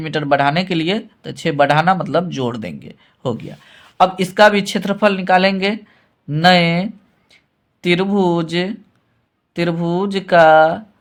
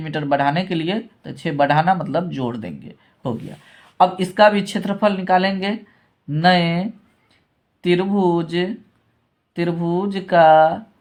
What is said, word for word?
Metre बढ़ाने के लिए, तो छः बढ़ाना मतलब जोड़ देंगे, हो गया। अब इसका भी क्षेत्रफल निकालेंगे। नए त्रिभुज त्रिभुज का